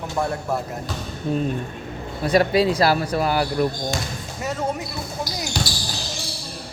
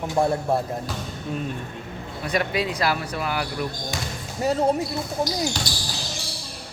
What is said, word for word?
Pambalagbagan. Hmm. Masarap din isama sa mga grupo. May ano kami, grupo kami.